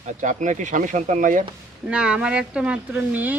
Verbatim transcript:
আচ্ছা, আপনার কি স্বামী সন্তান নাই? আর না, আমার একটা মাত্র মেয়ে,